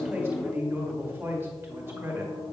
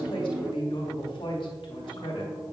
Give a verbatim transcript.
placed with the notable flights to its credit.